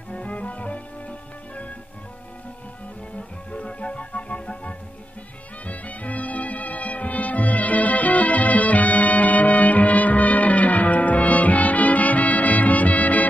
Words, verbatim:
(no speech)